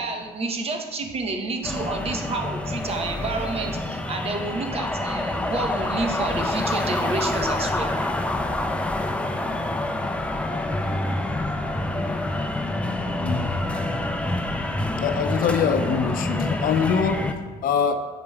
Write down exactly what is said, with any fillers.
uh, we should just chip in a little on this, how we treat our environment, and then we'll look at uh, what we leave for the future generations as well. I totally agree with you. And you know, uh,